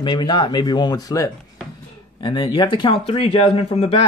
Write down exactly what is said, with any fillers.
Maybe not. Maybe one would slip. And then you have to count three, Jasmine, from the back.